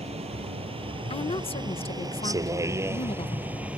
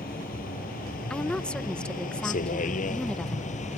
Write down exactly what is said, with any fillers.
I am not certain as to the exact unit of it.